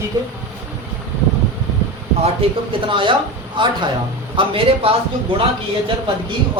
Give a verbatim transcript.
ठीक है, आठ एकम कितना आया, आठ आया। अब मेरे पास जो गुणा की है चर पद की